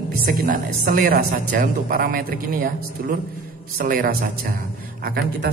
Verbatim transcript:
bisa kita selera saja untuk parametrik ini ya sedulur, selera saja. Akan kita